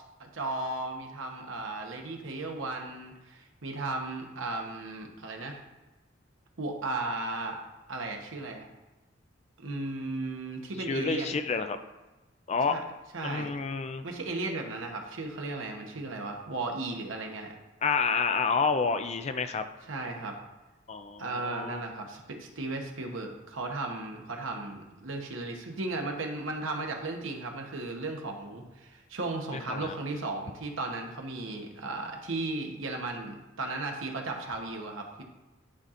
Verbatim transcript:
จอมีทำอ่า Ready Player One มีทำอ่าอะไรนะวัวอ่าอะไรชื่ออะไรอืมที่เป็นเอเลี่ยนชิดเลยนะครับอ๋อใช่ไม่ใช่เอเลี่ยนแบบนั้นนะครับชื่อเขาเรียกอะไรมันชื่ออะไรวะวอ อี หรืออะไรเนี่ยอ่าอ่าอ่าอ๋อวอ อี ใช่ไหมครับใช่ครับอ๋ออ่านั่นแหละครับสตีเวนสปิลเบิร์กเขาทำเขาทำเรื่องชิลลิสจริงๆอ่ะมันเป็นมันทำมาจากเรื่องจริงครับมันคือเรื่องของช่วงสงครามโลกครั้งที่สองที่ตอนนั้นเขามีอ่าที่เยอรมันตอนนั้นนาซีเขาจับชาวยิวครับ